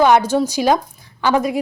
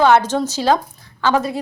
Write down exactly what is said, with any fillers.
আটজন ছিলাম। আমাদেরকে